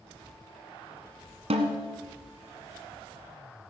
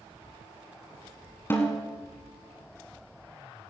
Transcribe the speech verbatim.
(no speech)